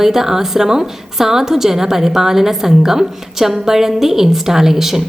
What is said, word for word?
ആശ്രമം സാധുജന പരിപാലന സംഘം ചെമ്പഴന്തി ഇൻസ്റ്റാളേഷൻ.